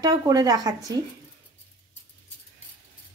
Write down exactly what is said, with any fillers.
একটাও করে দেখাচ্ছি।